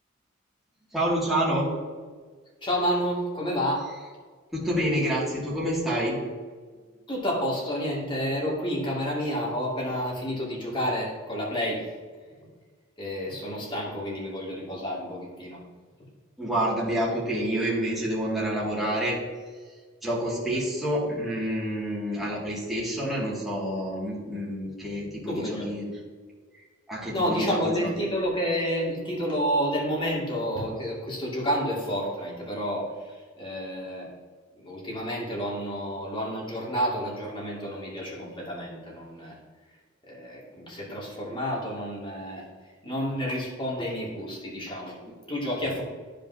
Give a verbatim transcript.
Ciao Luciano, Ciao Manu, come va? tutto bene, grazie. Tu come stai? Tutto a posto, niente, ero qui in camera mia, ho appena finito di giocare con la Play e sono stanco, quindi mi voglio riposare un pochettino. Guarda, beato te, io invece devo andare a lavorare. Gioco spesso mm, alla PlayStation, non so mm, che tipo di Comunque, giochi, a che no, tipo di diciamo giochi che il giochi. titolo, che, il titolo del momento che a cui sto giocando è Fortnite, però eh, ultimamente lo hanno, lo hanno aggiornato, l'aggiornamento non mi piace completamente, non, eh, si è trasformato, non, eh, non risponde ai miei gusti, diciamo. Tu giochi a Fortnite?